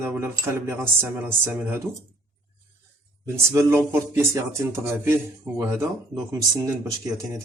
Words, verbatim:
ولا القالب اللي غنستعمل غنستعمل هادو. بالنسبه للومبورت بيس اللي غادي نطبع به هو هذا، دونك مسنن باش كيعطيني